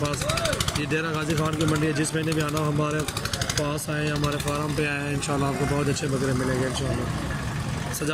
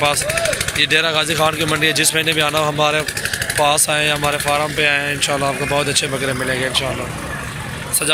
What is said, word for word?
पास ये डेरा गाजी खान की मंडी है, जिसमें भी आना हमारे पास आए, हमारे फार्म पे आए हैं, इंशाल्लाह आपको बहुत अच्छे बकरे मिलेंगे इंशाल्लाह।